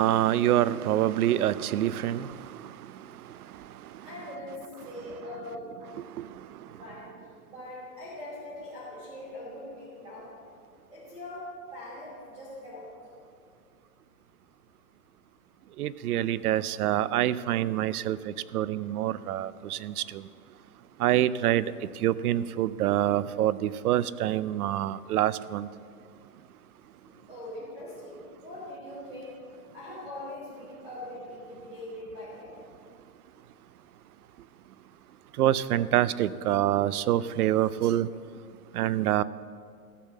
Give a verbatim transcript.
Uh, you are probably a chilly friend. It really does. Uh, I find myself exploring more uh, cuisines too. I tried Ethiopian food uh, for the first time uh, last month. It was fantastic, uh, so flavorful, and uh,